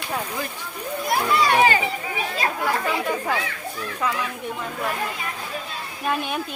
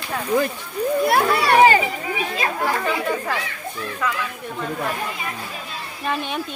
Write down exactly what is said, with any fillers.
Sama dengan